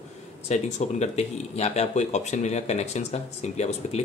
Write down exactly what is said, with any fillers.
settings open करते ही यहाँ पे आपको एक ऑप्शन मिलेगा कनेक्शंस का, सिंपली आप उस पर क्लिक